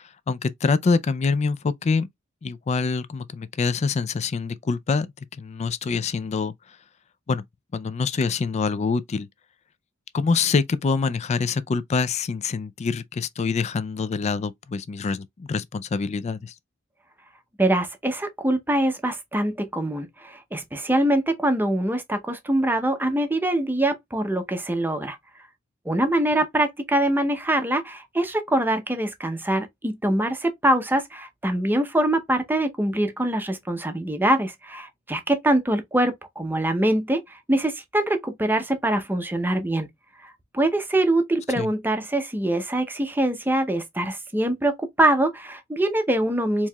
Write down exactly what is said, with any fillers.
Aunque trato de cambiar mi enfoque, igual como que me queda esa sensación de culpa de que no estoy haciendo, bueno, cuando no estoy haciendo algo útil. ¿Cómo sé que puedo manejar esa culpa sin sentir que estoy dejando de lado, pues, mis res responsabilidades? Verás, esa culpa es bastante común, especialmente cuando uno está acostumbrado a medir el día por lo que se logra. Una manera práctica de manejarla es recordar que descansar y tomarse pausas también forma parte de cumplir con las responsabilidades, ya que tanto el cuerpo como la mente necesitan recuperarse para funcionar bien. Puede ser útil Sí. preguntarse si esa exigencia de estar siempre ocupado viene de uno mismo